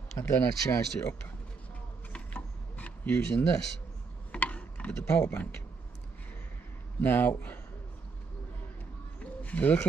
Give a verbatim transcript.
and then I charged it up using this with the power bank. Now the little